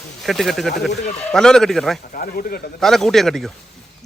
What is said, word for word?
കെട്ടി കെട്ടി കെട്ടി കെട്ടി നല്ലപോലെ കെട്ടി കെട്ടണേ. തല കൂട്ടി ഞാൻ കെട്ടിക്കോ.